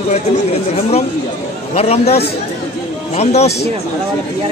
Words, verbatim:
Hendrom, Ramdas, Ramdas.